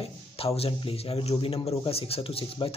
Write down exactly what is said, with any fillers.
thousand place, अगर जो भी नंबर होगा सिक्स है तो सिक्स बाय